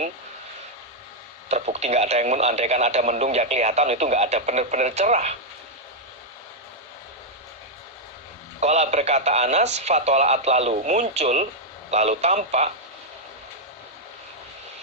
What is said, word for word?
terbukti nggak ada yang mendung. Andaikan ada mendung ya kelihatan itu nggak ada, benar-benar cerah. Qala berkata Anas, fatola'at lalu muncul, lalu tampak